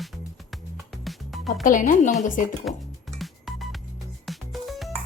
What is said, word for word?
பத்தலைன்னா இன்னும் கொஞ்சம் சேர்த்துக்குவோம்.